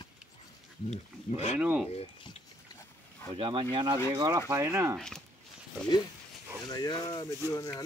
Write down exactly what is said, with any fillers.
Bueno, pues ya mañana Diego a la faena. ¿Sí? Mañana ya metido en el